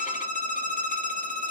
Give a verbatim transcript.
(no speech)